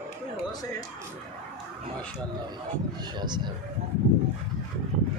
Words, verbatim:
माशाल्लाह माशाल्लाह।